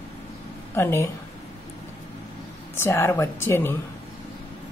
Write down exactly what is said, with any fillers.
અને ચાર વચ્ચેની